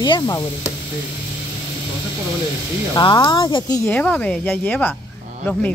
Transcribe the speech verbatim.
¿diez, Mauri? Sí. Entonces, por lo que le decía. Ah, y aquí lleva, ve, ya lleva. Ah, los